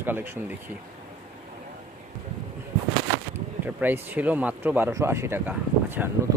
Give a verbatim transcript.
Collection দেখি, এটার price ছিল মাত্র বারোশো আশি টাকা। আচ্ছা, নতুন